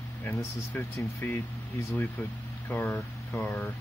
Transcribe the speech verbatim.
and this is fifteen feet, easily put car, car,